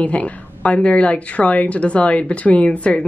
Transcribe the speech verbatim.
anything. I'm there like trying to decide between certain